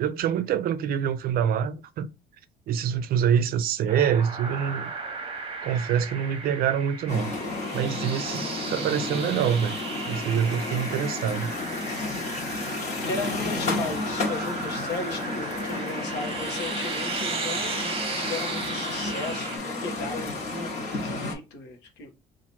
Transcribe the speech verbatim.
Eu tinha muito tempo que eu não queria ver um filme da Marvel. Esses últimos aí, essas séries, tudo, eu não, confesso que não me pegaram muito, não. Mas esse tá parecendo legal, velho. Esse aí eu tô ficando interessado. Geralmente, as, as outras séries que, que lançaram recentemente não tiveram muito sucesso, não pegaram muito direito, acho que